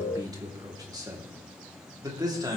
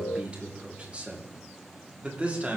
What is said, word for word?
B to approach the seven. But this time